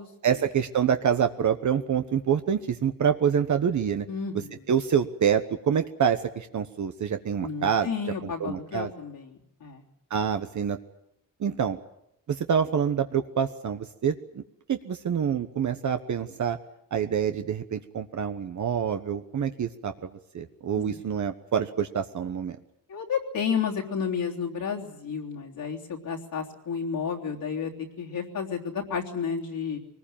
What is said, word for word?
essa questão da casa própria é um ponto importantíssimo pra aposentadoria, né. Você Uhum. ter o seu teto, como é que tá essa questão sua? Você já tem uma Não casa? Você já tenho, eu pago comprou uma aluguel casa? também. É. Ah, você ainda então, você estava falando da preocupação, você por que que você não começa a pensar a ideia de de repente comprar um imóvel? Como é que isso tá pra você? Ou isso não é fora de cogitação no momento? Eu até tenho umas economias no Brasil, mas aí se eu gastasse com imóvel, daí eu ia ter que refazer toda a parte, né, de